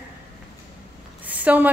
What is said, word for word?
So much